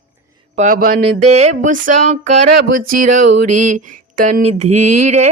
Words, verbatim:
पवन देव सो करब चिरौरी तनि धीरे